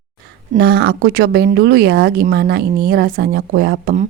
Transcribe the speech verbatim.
Nah, aku cobain dulu ya gimana ini rasanya kue apem.